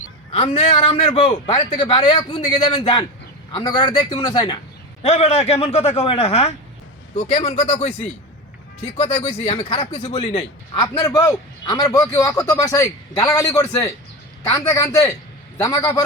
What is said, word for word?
আমনে আর আমনের বউ বাইরে থেকে বাইরে কোন দিকে যাবেন যান, আপনার ঘরে দেখতে মনে চাই না। এ বেটা কেমন কথা কও এটা? হ্যাঁ তো কেমন কথা কইছি? ঠিক কথা কইছি, আমি খারাপ কিছু বলি নাই। আপনার বউ আমার বউকে অকত ভাষায় গালাগালি করছে, কানতে কানতে জামা কাপড়